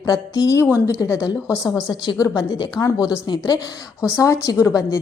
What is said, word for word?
ಪ್ರತಿ ಒಂದು ಗಿಡದಲ್ಲೂ ಹೊಸ ಹೊಸ ಚಿಗುರು ಬಂದಿದೆ. ಕಾಣ್ಬೋದು ಸ್ನೇಹಿತರೆ, ಹೊಸ ಚಿಗುರು ಬಂದಿದೆ.